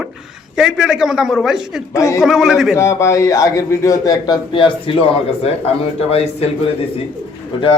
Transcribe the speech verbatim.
এই পেঁয়াজটা কেমন দাম বড় ভাই একটু কমে বলে দিবেন ভাই আগের ভিডিওতে একটা পেঁয়াজ ছিল আমার কাছে আমি ওটা ভাই সেল করে দিয়েছি ওটা